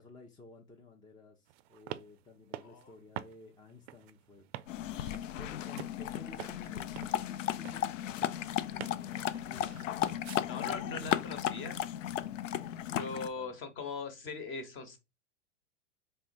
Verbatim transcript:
Eso la hizo Antonio Banderas, eh, también es la historia de Einstein. Fue... No, no, no la conocía. Pero son como series, son